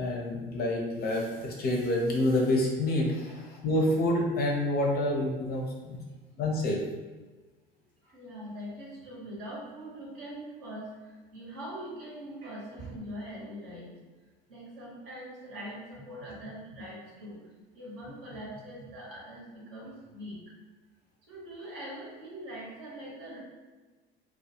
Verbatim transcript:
and like a state where below the basic need, more food and water will become unsafe. Yeah, that is true. Without food, you can pers- you how you can person enjoy healthy diets. Like sometimes rights support other rights too. If one collapses, the others becomes weak. So, do you ever feel rights are like a